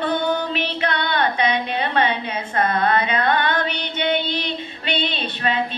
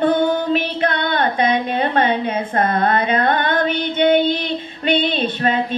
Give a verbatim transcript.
भूमिका तन मन सारा विजयी विश्व